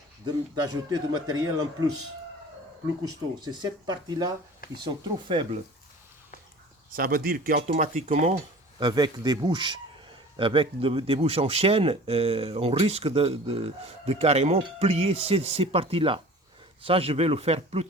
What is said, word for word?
d'ajouter du matériel en plus, plus costaud. C'est cette partie-là qui sont trop faibles. Ça veut dire qu'automatiquement, avec des bouches, avec de, des bouches en chaîne, euh, on risque de, de, de carrément plier ces, ces parties-là. Ça, je vais le faire plus tard.